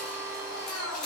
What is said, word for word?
(no speech)